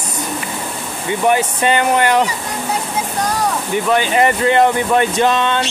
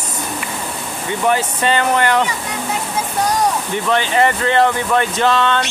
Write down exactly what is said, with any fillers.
B-Boy Samuel, B-Boy Adriel, B-Boy John.